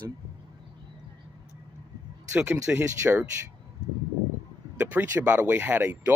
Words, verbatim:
took him to his church. The preacher, by the way, had a daughter.